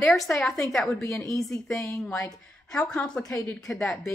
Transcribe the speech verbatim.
dare say I think that would be an easy thing. Like, how complicated could that be?